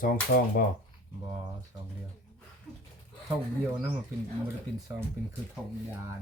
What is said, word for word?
สองซองบ่บ่ซองเดียวซองเดียวนะมันเป็นมันเป็นซองเป็นคือทองยา